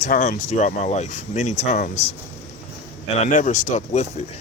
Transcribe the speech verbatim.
times throughout my life, many times, and I never stuck with it.